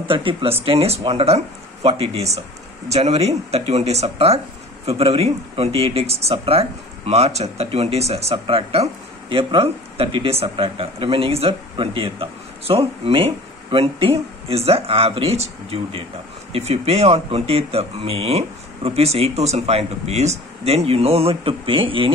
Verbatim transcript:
thirty plus ten is one hundred forty days. January thirty-one days subtract, February twenty-eight days subtract, March thirty-one days subtract, April thirty days subtract. Remaining is the twentieth. So May twenty is the average due date. If you pay on twentieth May rupees eight thousand five hundred rupees, then you no need to pay any